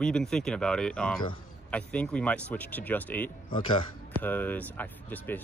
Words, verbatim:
We've been thinking about it. Um, okay. I think we might switch to just eight. Okay. Because I just basically